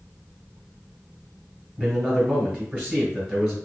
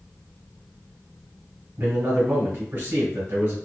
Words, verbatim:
In another moment he perceived that there was a